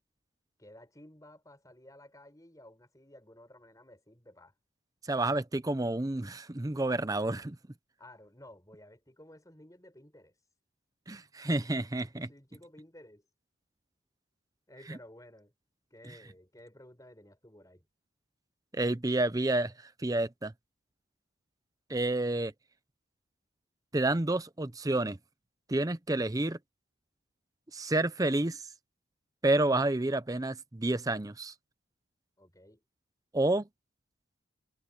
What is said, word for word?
queda chimba para salir a la calle y aún así de alguna u otra manera me sirve para... O sea, vas a vestir como un, un gobernador. Claro, no, voy a vestir como esos niños de Pinterest. Soy un chico Pinterest. Ey, pero bueno, ¿qué, qué pregunta me tenías tú por ahí? Ey, pilla, pilla, pilla esta. Eh, te dan dos opciones. Tienes que elegir ser feliz, pero vas a vivir apenas diez años. Ok. O